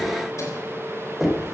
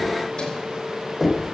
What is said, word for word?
(no speech)